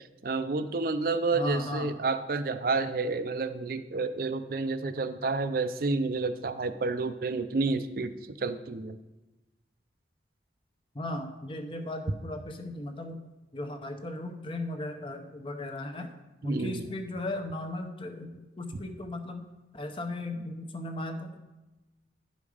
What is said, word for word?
अ, वो तो मतलब हाँ जैसे हाँ। आपका जहाज है, मतलब हेली एरोप्लेन जैसे चलता है वैसे ही मुझे लगता है हाइपरलूप ट्रेन उतनी स्पीड से चलती है। हाँ, ये ये बात बिल्कुल आपकी सही थी। मतलब जो हाइपर लूप ट्रेन वगैरह वगैरह हैं, उनकी हम्म। स्पीड जो है नॉर्मल, कुछ भी तो मतलब ऐसा भी सुनने में आया था